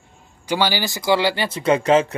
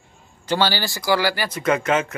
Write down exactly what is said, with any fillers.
Cuman ini skorletnya juga gagal.